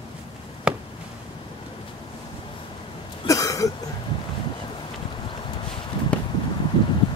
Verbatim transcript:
(no speech)